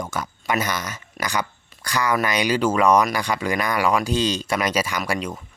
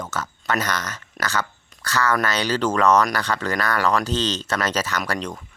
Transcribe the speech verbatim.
กี่ยวกับปัญหานะครับข้าวในฤดูร้อนนะครับหรือหน้าร้อนที่กำลังจะทำกันอยู่